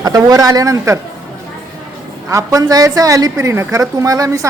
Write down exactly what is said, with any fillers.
आता वर आल्यानंतर आपण जायचं आहे अलिपिरीनं. खरं तुम्हाला मी सांग